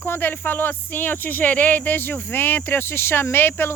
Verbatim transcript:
quando ele falou assim, eu te gerei desde o ventre, eu te chamei pelo